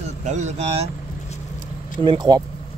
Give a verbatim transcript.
Tự được à. Mình khọp.